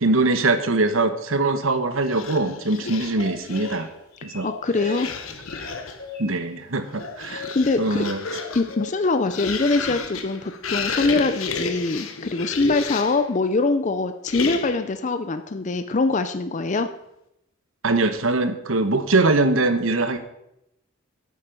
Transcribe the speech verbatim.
인도네시아 쪽에서 새로운 사업을 하려고 지금 준비 중에 있습니다. 그래서 아, 그래요? 네. 근데 어, 그 이- 무슨 사업 하세요? 인도네시아 쪽은 보통 섬유라든지 그리고 신발 사업 뭐 이런 거 직물 관련된 사업이 많던데 그런 거 하시는 거예요? 아니요, 저는 그 목재 관련된 일을 하기